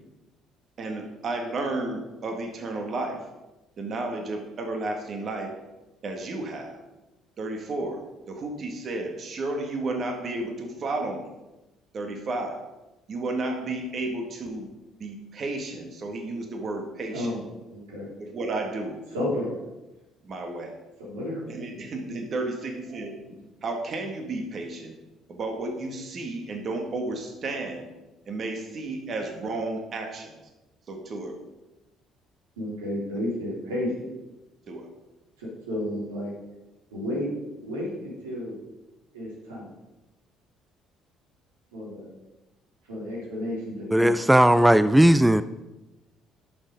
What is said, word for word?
And I learned of eternal life, the knowledge of everlasting life, as you have. thirty-four, the Huti said, surely you will not be able to follow me. thirty-five, you will not be able to be patient. So he used the word patient oh, okay. with what I do so, my way. So and in thirty-six said, how can you be patient about what you see and don't overstand and may see as wrong actions? So to her. Okay, so he said patient. To her. So, so like, wait, wait until it's time for the, for the explanation. For that sound right reason.